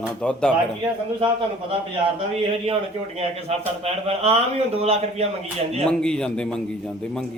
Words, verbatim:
ਹਾਂ ਦੁੱਧ ਆ ਫਿਰ ਬਾਕੀਆਂ ਸੰਧੂ ਸਾਹਿਬ ਤੁਹਾਨੂੰ ਪਤਾ ਬਾਜ਼ਾਰ ਦਾ ਵੀ ਇਹੋ ਜਿਹੀਆਂ ਹੁਣ ਝੋਟੀਆਂ ਕਿ ਸੱਠ ਸੱਠ ਪੈਂਹਠ ਆਮ ਹੀ ਹੁਣ ਦੋ ਲੱਖ ਰੁਪਇਆ ਮੰਗੀ ਜਾਂਦੇ ਆ ਮੰਗੀ ਜਾਂਦੇ ਮੰਗੀ ਜਾਂਦੇ ਮੰਗੀ